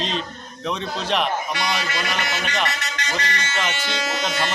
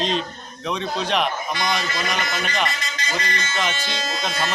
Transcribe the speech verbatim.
ఈ గౌరీ పూజ అమ్మవారి బోనాల పండుగ ఊరేగింపుగా వచ్చి ఒక